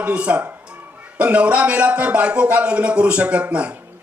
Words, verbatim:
दिवसात पण नवरा मेला तर बायको का लग्न करू शकत नाही?